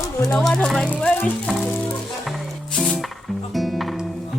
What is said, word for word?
ดูแล้วว่าทำไมไม่